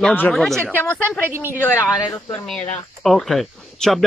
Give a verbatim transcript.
non ci accorderemo. Noi cerchiamo sempre di migliorare, dottor Meda. Ok.